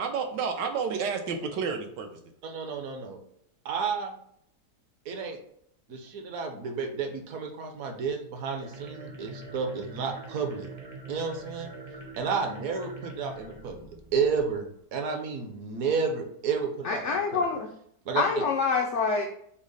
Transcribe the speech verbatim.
I'm on, no, I'm only asking for clarity purposes. No, no, no, no, no. I, it ain't, the shit that I, that, that be coming across my desk behind the scenes is stuff that's not public. You know what I'm saying? And I never put it out in the public. Ever. And I mean never, ever put it out I, I ain't gonna, like I, I ain't gonna lie, it's like,